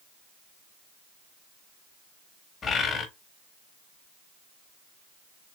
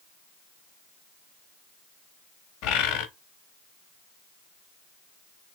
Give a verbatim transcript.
(no speech)